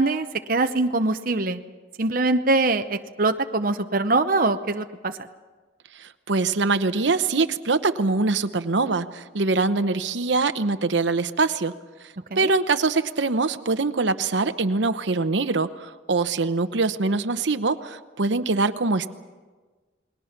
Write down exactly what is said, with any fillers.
Se queda sin combustible, ¿simplemente explota como supernova o qué es lo que pasa? Pues la mayoría sí explota como una supernova, liberando energía y material al espacio. Pero Okey. en casos extremos pueden colapsar en un agujero negro o si el núcleo es menos masivo, pueden quedar como